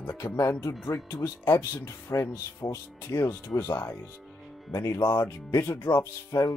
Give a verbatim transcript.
The command to drink to his absent friends forced tears to his eyes. Many large bitter drops fell